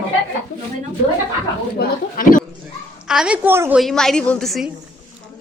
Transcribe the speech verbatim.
আমি করবো, মাইরি বলতেছি।